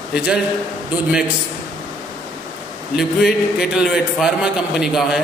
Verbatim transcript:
Result दूध mix liquid kettle wait pharma company का है।